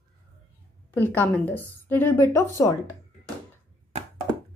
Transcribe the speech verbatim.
will come in this. Little bit of salt.